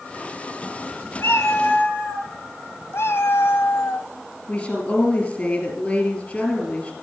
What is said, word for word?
We shall only say that ladies generally